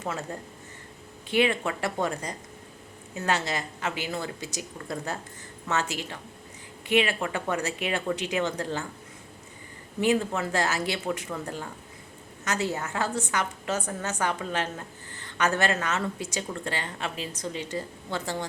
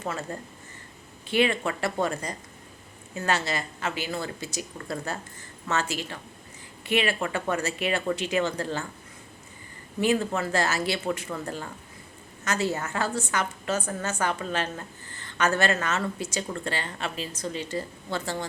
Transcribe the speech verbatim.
போனதை கீழே கொட்ட போகிறத இந்தாங்க அப்படின்னு ஒரு பிச்சை கொடுக்குறதா மாற்றிக்கிட்டோம். கீழே கொட்ட போகிறத கீழே கொட்டிகிட்டே வந்துடலாம், மீந்து போனதை அங்கேயே போட்டுட்டு வந்துடலாம். அதை யாராவது சாப்பிட்டோம் சொன்னால் சாப்பிட்லாம், என்ன அதை வேறு நானும் பிச்சை கொடுக்குறேன் அப்படின்னு சொல்லிட்டு ஒருத்தவங்க